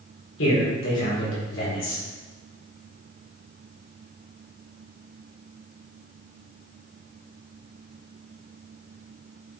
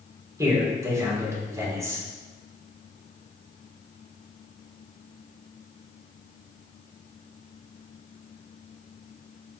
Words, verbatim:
Here they founded Venice.